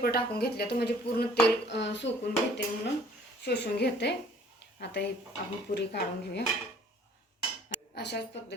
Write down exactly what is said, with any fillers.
टाकून घेतल्या तर म्हणजे पूर्ण तेल सुकून घेते म्हणून शोषून घेते. आता ही आपण पुरी काढून घेऊया. अशाच पद्धतीने